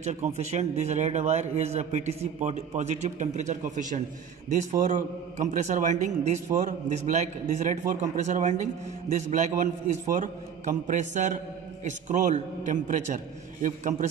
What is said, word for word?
coefficient. This red wire is a P T C positive temperature coefficient. This for compressor winding, this for this black, this red for compressor winding, this black one is for compressor scroll temperature. If compressor